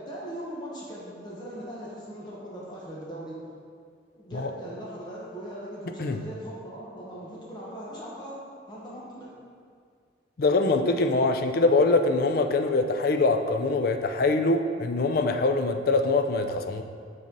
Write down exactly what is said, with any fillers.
ثاني يوم الماتش كان نزلني من الاهلي في سنين تاخد في اخر الدوري. جاب يعني لحظه غيرت وهي طبعا المفروض تكون عارفها مش عارفها هذا منطقي. ده غير منطقي. ما هو عشان كده بقول لك ان هم كانوا بيتحايلوا على القانون وبيتحايلوا ان هم ما يحاولوا من الثلاث نقط ما يتخصموش.